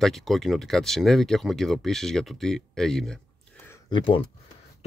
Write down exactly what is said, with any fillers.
τάκι κόκκινο ότι κάτι συνέβη και έχουμε και ειδοποιήσεις για το τι έγινε. Λοιπόν,